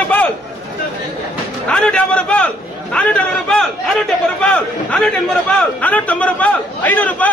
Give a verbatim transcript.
రూపాయలు నానూట యాభై రూపాయలు నానూట అరవై రూపాయలు నానూట డెబ్బై రూపాయలు నానూట ఎనభై రూపాయలు నానూట తొంభై రూపాయలు ఐదు రూపాయలు